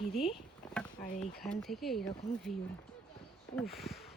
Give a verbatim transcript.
সিঁড়ি আর এইখান থেকে এইরকম ভিউ। উফ,